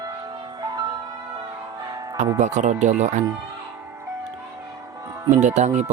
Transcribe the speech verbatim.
Abu Bakar radhiyallahu an mendatangi